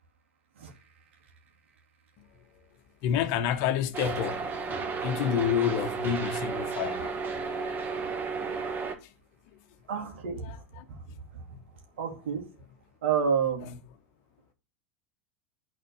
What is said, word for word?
the men can actually step up into the role of being a single father. Okay. Okay. Um,